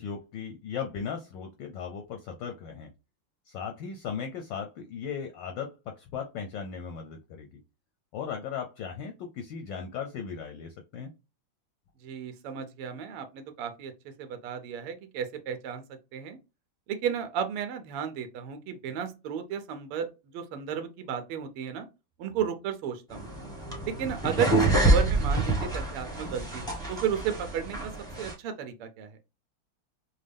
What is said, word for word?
अतिशयोक्ति या बिना स्रोत के दावों पर सतर्क रहें। साथ ही समय के साथ ये आदत पक्षपात पहचानने में मदद करेगी और अगर आप चाहें तो किसी जानकार से भी राय ले सकते हैं। जी, समझ गया मैं। आपने तो काफ़ी अच्छे से बता दिया है कि कैसे पहचान सकते हैं। लेकिन अब मैं ना ध्यान देता हूँ कि बिना स्रोत या संबर जो संदर्भ की बातें होती हैं ना, उनको रुक कर सोचता हूँ। लेकिन अगर किसी खबर में मान लीजिए तथ्यात्मक गलती हो, तो फिर उसे पकड़ने का सबसे अच्छा तरीका क्या है?